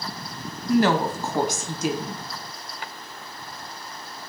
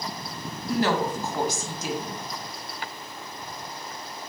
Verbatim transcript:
No, of course he didn't.